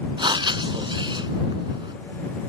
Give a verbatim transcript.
(no speech)